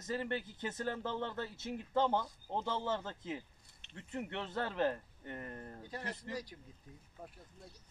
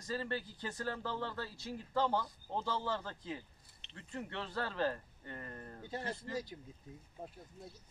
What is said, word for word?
Senin belki kesilen dallarda için gitti ama o dallardaki bütün gözler ve e, bir tanesinde içim gitti. Başkasında gitti.